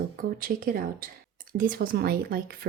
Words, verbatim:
So go check it out. This was my like first